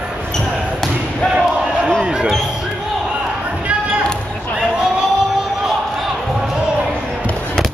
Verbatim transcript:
Jesus.